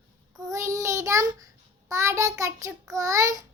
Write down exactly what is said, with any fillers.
குயிலிடம் பாட கற்றுக்கொள்.